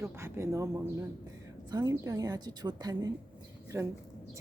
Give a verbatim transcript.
밥에 넣어 먹는 성인병에 아주 좋다는 그런